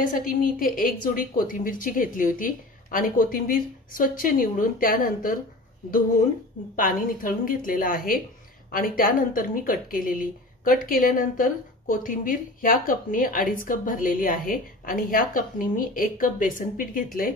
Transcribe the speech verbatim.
त्यासाठी मी इथे एक जोडी कोथिंबीरची घेतली होती आणि कोथिंबीर स्वच्छ निवडून त्यानंतर धुवून पाणी निथळून घेतलेलं आहे आणि त्यानंतर मी कट केलेली कट केल्यानंतर कोथिंबीर ह्या कपने अडीच कप भरलेली आहे आणि ह्या कपने मी एक कप बेसन पीठ घेतले